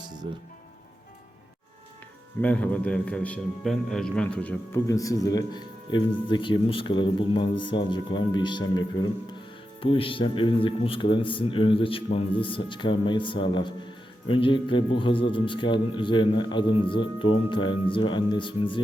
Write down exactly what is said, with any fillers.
sizlere. Merhaba değerli kardeşlerim, ben Ercüment Hoca. Bugün sizlere evinizdeki muskaları bulmanızı sağlayacak olan bir işlem yapıyorum. Bu işlem evinizdeki muskaların sizin önünüze çıkmanızı çıkarmayı sağlar. Öncelikle bu hazırladığımız kağıdın üzerine adınızı, doğum tarihinizi ve anne isminizi